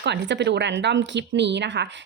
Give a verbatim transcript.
ก่อนที่จะไปดูแรนดอมคลิปนี้นะคะ